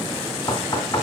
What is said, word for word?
(no speech)